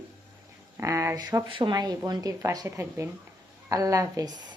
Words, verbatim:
আর সব সময় এই বোনটির পাশে থাকবেন। আল্লাহ হাফেজ।